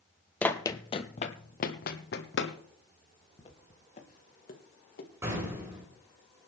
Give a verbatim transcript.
(no speech)